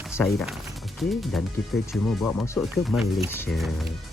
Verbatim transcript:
Syirah. Okey, dan kita cuma bawa masuk ke Malaysia.